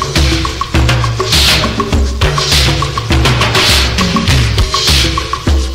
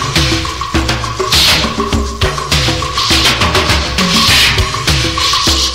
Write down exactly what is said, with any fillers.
(no speech)